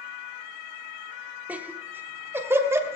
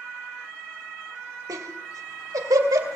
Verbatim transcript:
(no speech)